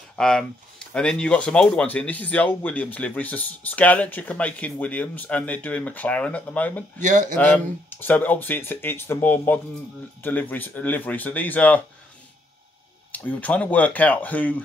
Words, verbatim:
Um, and then you've got some older ones in. This is the old Williams livery. So Scalextric are making Williams, and they're doing McLaren at the moment. Yeah. And um, then... So obviously it's it's the more modern deliveries livery. So these are. We were trying to work out who